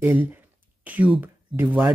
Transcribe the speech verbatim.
L cube divided